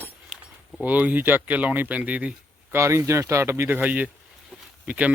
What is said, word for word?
ਉਹੀ ਚੱਕ ਕੇ ਲਾਉਣੀ ਪੈਂਦੀ ਸੀ। ਕਾਰ ਇੰਜਨ ਸਟਾਰਟ ਵੀ ਦਿਖਾਈਏ ਵੀ ਕਿਵੇਂ